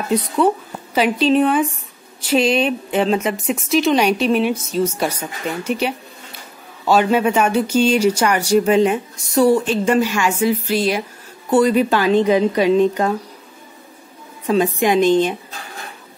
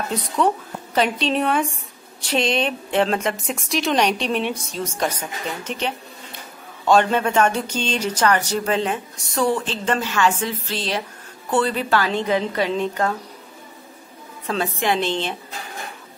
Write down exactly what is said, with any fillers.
आप इसको कंटिन्यूअस छः मतलब sixty two ninety minutes use कर सकते हैं, ठीक है। और मैं बता दूं कि ये रिचार्जेबल है, सो एकदम हैजल फ्री है, कोई भी पानी गर्म करने का समस्या नहीं है।